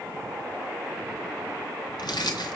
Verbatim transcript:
(no speech)